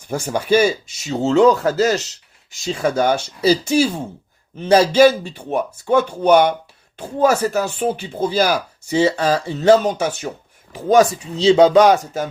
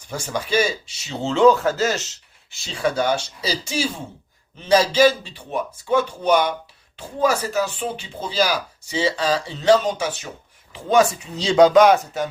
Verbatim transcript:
c'est marqué Shirulo Chadesh Shichadash Etivu Nagen Bitroua. C'est quoi Troua? Troua, c'est un son qui provient, c'est un, une lamentation. Troua, c'est une yébaba, c'est un